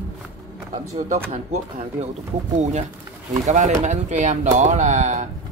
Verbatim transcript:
Ấm siêu tốc Hàn Quốc, hàng hiệu Cuckoo nhá. Thì các bác lên mã giúp cho em đó là